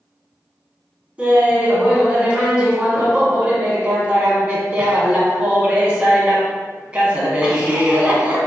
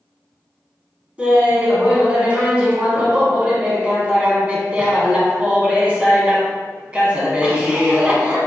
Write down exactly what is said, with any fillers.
Eh, vuoi te ne mangi quattro oppure perché andare a mettere la pobreza en la casa del vecino?